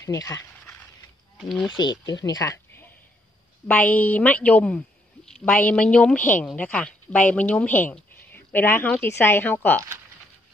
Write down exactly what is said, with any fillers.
นี่ค่ะมีเศษอยู่นี่ค่ะใบมะยมใบมะยมแห้งนะคะใบมะยมแห้งเวลาเขาจีใส่เขาก็